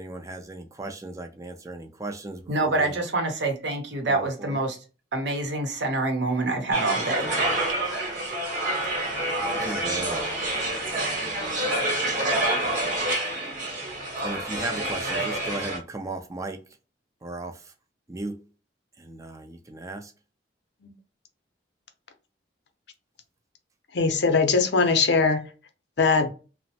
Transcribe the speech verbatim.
anyone has any questions, I can answer any questions. No, but I just want to say thank you. That was the most amazing centering moment I've had all day. And if you have a question, just go ahead and come off mic or off mute, and uh, you can ask. Hey, Sid, I just want to share that